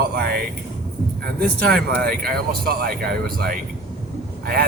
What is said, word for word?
Like, and this time, like, I almost felt like I was like, I had